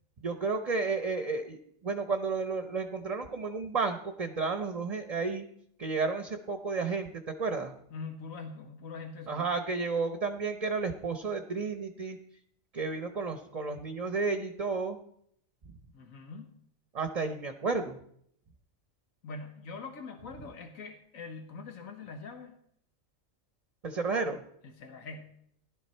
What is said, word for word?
Yo creo que, eh, eh, eh, bueno, cuando lo, lo- lo encontraron como en un banco, que entraban los dos eh, ahí, que llegaron ese poco de agentes, ¿te acuerdas? Mm, puro, ag- puro agente civil. Ajá, que llegó también que era el esposo de Trinity, que vino con los, con los niños de ella y todo. Ujú. Hasta ahí me acuerdo. Bueno, yo lo que me acuerdo es que el, ¿cómo es que se llama el de las llaves? El cerrajero. El cerrajero.